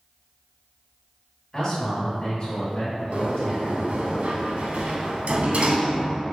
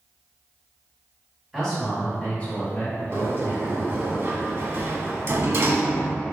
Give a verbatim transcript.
How small things will affect the world today.